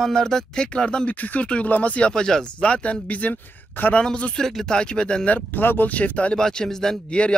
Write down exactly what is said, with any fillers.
zamanlarda tekrardan bir kükürt uygulaması yapacağız. Zaten bizim kanalımızı sürekli takip edenler Plagol şeftali bahçemizden diğer